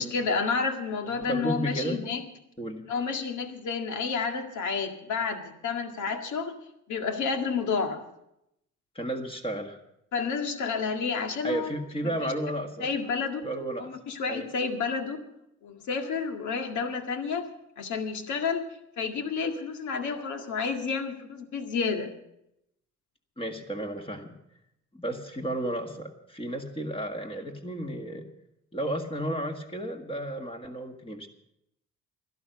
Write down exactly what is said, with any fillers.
كده، انا اعرف الموضوع ده ان هو طب ماشي كده هناك قولي. ان هو ماشي هناك ازاي، ان اي عدد ساعات بعد ثماني ساعات شغل بيبقى فيه اجر مضاعف. فالناس بتشتغلها. فالناس بتشتغلها ليه؟ عشان ايوه، هو في في بقى مفيش معلومه حد ناقصه. سايب في بلده. معلومه هو ناقصه، مفيش واحد ايوه. سايب بلده ومسافر ورايح دولة تانية عشان يشتغل فيجيب اللي هي الفلوس العادية وخلاص، هو عايز يعمل فلوس بالزيادة. ماشي تمام، انا فاهم. بس في معلومه ناقصه، في ناس كتير آه، يعني قالت لي ان لو اصلا هو ما عملش كده، ده معناه ان هو ممكن يمشي.